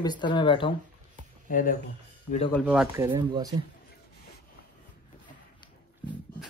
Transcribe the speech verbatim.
बिस्तर में बैठा हूँ, ये देखो वीडियो कॉल पे बात कर रहे हैं बुआ से।